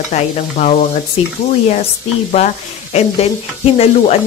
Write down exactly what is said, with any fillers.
tayo ng bawang at sibuyas, diba? And then, hinaluan